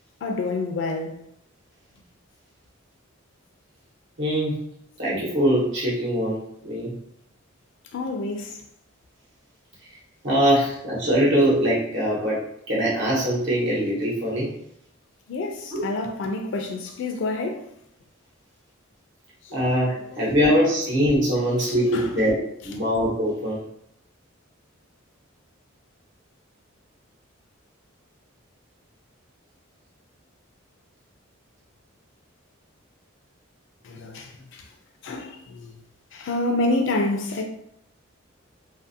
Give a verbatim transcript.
are doing well. Mm, thank you for checking on me. Always. Uh, I'm sorry to like, uh, but can I ask something a little funny? Yes, I love funny questions. Please go ahead. Uh, have you ever seen someone sleep with their mouth open? Uh, many times. I,